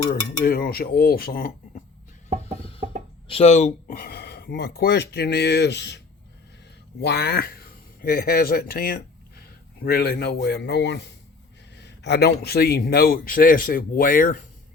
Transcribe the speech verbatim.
They're gonna say oil sump. So my question is, why it has that tint? Really no way of knowing. I don't see no excessive wear